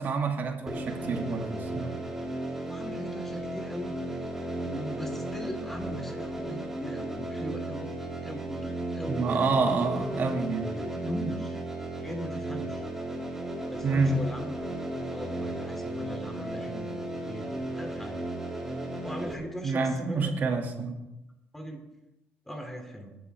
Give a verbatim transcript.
أنا عمل حاجات وحشة كتير برضه الصراحة. هو عامل حاجات وحشة كتير قوي، بس ستيل عامل مشاكل كتير قوي وحلوة قوي قوي ما قوي آه آه أوي يعني. حاجات ما تفهمش ما تفهمش هو اللي مم. عمل غلط ولا حاسس ولا اللي عمل ده حلو. هو عامل حاجات وحشة بس ما عنديش الراجل مشكلة الصراحة. راجل عمل حاجات حلوة.